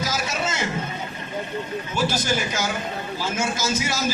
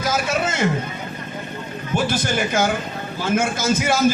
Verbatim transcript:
कर रहे हैं, बुद्ध से लेकर माननीय कांसीराम जी